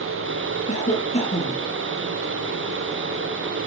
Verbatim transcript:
(no speech)